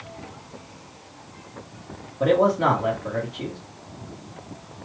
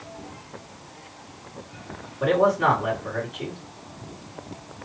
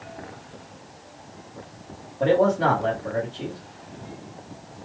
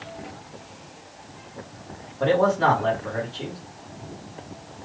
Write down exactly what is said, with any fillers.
But it was not left for her to choose.